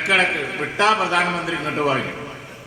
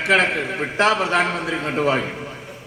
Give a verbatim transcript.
ഇടക്കിടക്ക് വിട്ടാ പ്രധാനമന്ത്രി ഇങ്ങോട്ട് വാങ്ങി